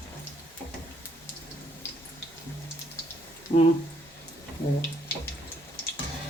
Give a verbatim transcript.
Mm. Yeah.